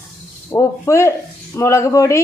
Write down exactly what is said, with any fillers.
ഉപ്പ്, മുളക് പൊടി,